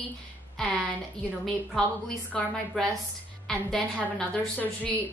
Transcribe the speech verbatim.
and, you know, may probably scar my breast and then have another surgery